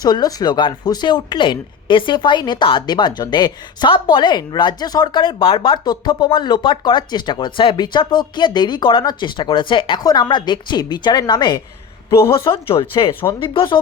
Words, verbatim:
চলল স্লোগান, ফুঁসে উঠলেন এসএফআই নেতা দেবাঞ্জন দে। সাফ বলেন, রাজ্য সরকারের বারবার তথ্য প্রমাণ লোপাট করার চেষ্টা করেছে, বিচার প্রক্রিয়া দেরি করানোর চেষ্টা করেছে। এখন আমরা দেখছি বিচারের নামে প্রহসন চলছে। সন্দীপ ঘোষ